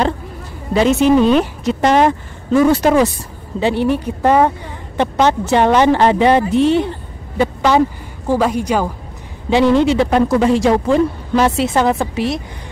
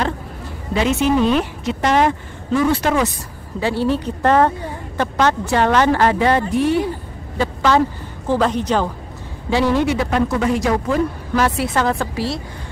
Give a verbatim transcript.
Dari sini kita lurus terus, dan ini kita tepat jalan ada di depan Kubah Hijau. Dan ini di depan Kubah Hijau pun masih sangat sepi.